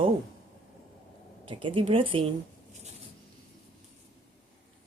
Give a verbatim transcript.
Oh, take a deep breath in.